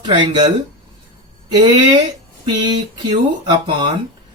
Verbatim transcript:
triangle A P Q upon